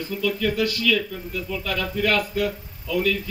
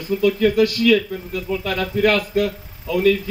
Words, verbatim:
să blocheze și ei pentru dezvoltarea firească a unei